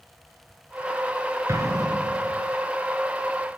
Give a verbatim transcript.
(no speech)